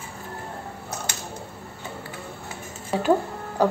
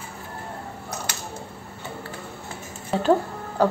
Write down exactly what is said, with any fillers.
tomato